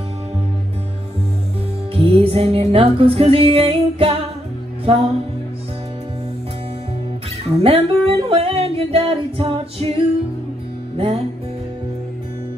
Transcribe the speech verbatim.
Keys in your knuckles cause you ain't got claws. Remembering when your daddy taught you that